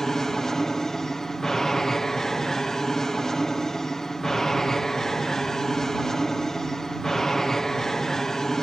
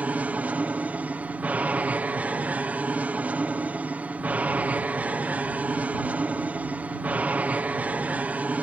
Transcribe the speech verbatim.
(no speech)